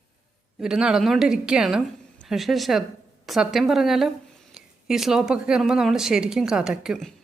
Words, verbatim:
ഇവർ നടന്നുകൊണ്ടിരിക്കുകയാണ്. പക്ഷേ സത്യം പറഞ്ഞാൽ ഈ സ്ലോപ്പൊക്കെ കയറുമ്പോൾ നമ്മൾ ശരിക്കും കഥയ്ക്കും.